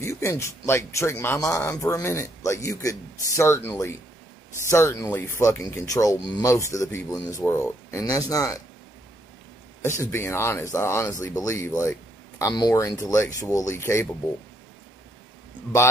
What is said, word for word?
you can, like, trick my mind for a minute, like, you could certainly, certainly fucking control most of the people in this world. And that's not, that's just being honest. I honestly believe, like, I'm more intellectually capable by